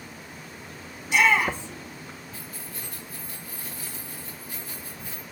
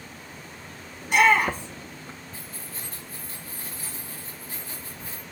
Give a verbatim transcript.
Ass.